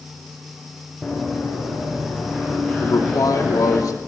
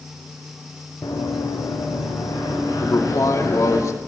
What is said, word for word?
The reply was,